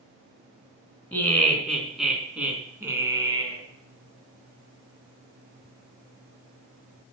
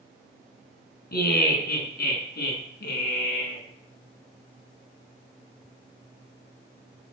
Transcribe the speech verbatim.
(no speech)